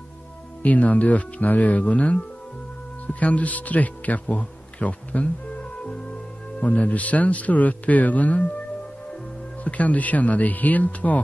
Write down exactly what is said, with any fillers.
Innan du öppnar ögonen så kan du sträcka på kroppen. Och när du sen slår upp ögonen så kan du känna dig helt vaken.